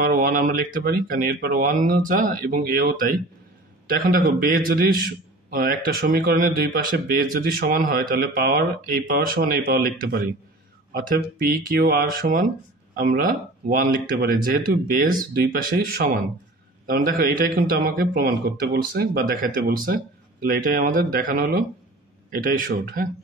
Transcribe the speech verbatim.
আর one আমরা লিখতে পারি, কারণ এর পর ওয়ানও যা এবং এও তাই। তো এখন দেখো বেজ যদি একটা সমীকরণের দুই পাশে বেজ যদি সমান হয় তাহলে পাওয়ার এই পাওয়ার সমান এই পাওয়ার লিখতে পারি, অর্থাৎ পি কিউ আর সমান আমরা ওয়ান লিখতে পারি, যেহেতু বেজ দুই পাশেই সমান। কারণ দেখো এটাই কিন্তু আমাকে প্রমাণ করতে বলছে বা দেখাতে বলছে, তাহলে এটাই আমাদের দেখানো হলো, এটাই শর্ট। হ্যাঁ।